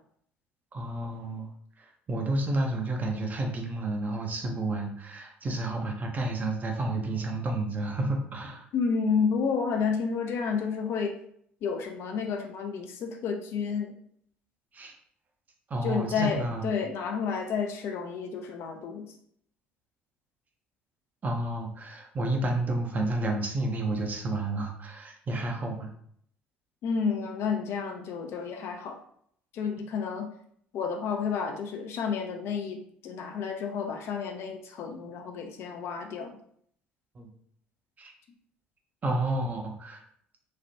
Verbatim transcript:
哦，我都是那种就感觉太冰了，然后吃不完，就只好把它盖上，再放回冰箱冻着。嗯，不过我好像听说这样就是会有什么那个什么李斯特菌，就你哦，这个，再对拿出来再吃，容易就是拉肚子。哦，我一般都反正两次以内我就吃完了，也还好吧。嗯，那你这样就就也还好，就你可能我的话，我会把就是上面的那一就拿出来之后，把上面那一层然后给先挖掉。嗯哦，